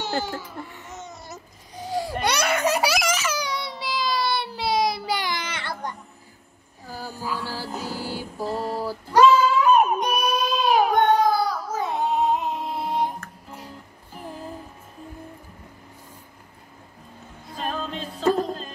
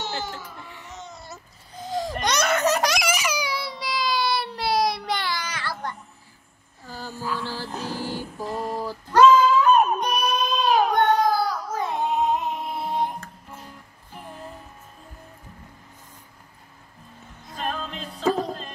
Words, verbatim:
Monadipot.